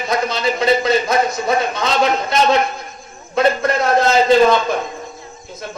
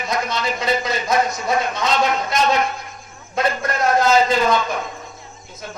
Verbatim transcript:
भट माने बड़े बड़े भट, सुभट, महाभट, भटाभट, बड़े बड़े राजा आए थे वहां पर।